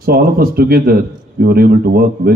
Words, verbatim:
So all of us together, we were able to work very